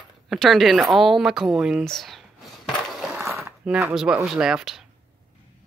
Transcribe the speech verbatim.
I turned in all my coins. And that was what was left.